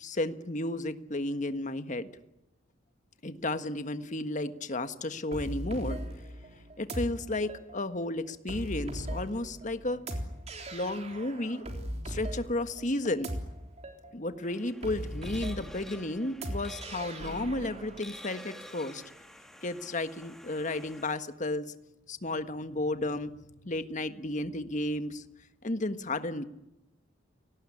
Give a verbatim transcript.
synth music playing in my head. It doesn't even feel like just a show anymore. It feels like a whole experience, almost like a long movie stretched across season. What really pulled me in the beginning was how normal everything felt at first. Kids riding, uh, riding bicycles, small town boredom, late night D and D games, and then suddenly